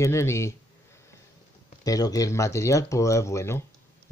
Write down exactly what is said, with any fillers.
tienen y pero que el material pues es bueno.